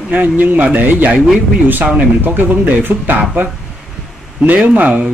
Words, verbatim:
Nhưng mà để giải quyết ví dụ sau này mình có cái vấn đề phức tạp á, nếu mà